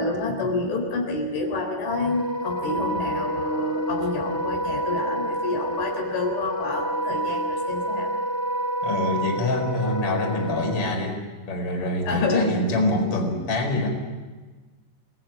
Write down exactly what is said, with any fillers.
Ừ, á, tui ước có tiền để qua bên đó ấy, hông thì hôm nào ông dọn qua nhà tôi ở thì tôi dọn qua chung cư của ông ở một thời gian rồi xem sao. Ờ, vậy có hôm, hôm nào đây mình đổi nhà đi rồi rồi rồi thì trải Ừ. nghiệm trong một tuần một tháng gì đó.